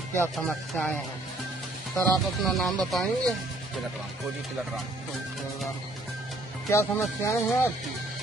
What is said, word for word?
क्या समस्याएं हैं। सर आप अपना नाम बताएंगे? तिलक राम। क्या समस्याएं हैं आपकी?